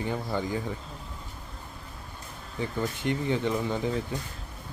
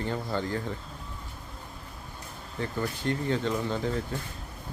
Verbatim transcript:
ਵਿਖਾ ਰਹੀ ਹੈ। ਫਿਰ ਇੱਕ ਵੱਛੀ ਵੀ ਹੈ ਚਲੋ ਉਹਨਾਂ ਦੇ ਵਿੱਚ।